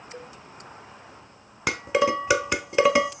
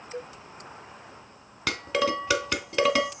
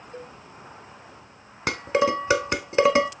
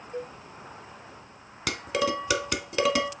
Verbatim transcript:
(no speech)